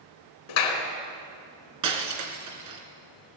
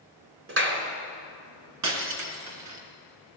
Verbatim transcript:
(no speech)